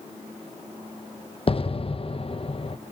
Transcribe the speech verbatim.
(no speech)